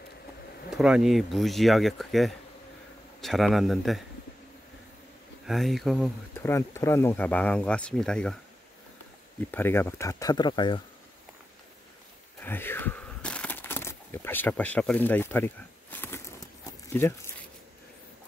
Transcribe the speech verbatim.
토란이 무지하게 크게 자라났는데, 아이고 토란 토란 농사 망한 것 같습니다. 이거 이파리가 막 다 타들어가요. 아이고 바시락바시락 거린다 이파리가. 그죠?